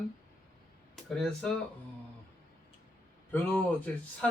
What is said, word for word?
그래서 어 별로 사